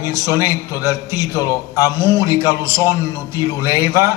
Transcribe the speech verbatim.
Il sonetto dal titolo Amuri calusonnu ti luleva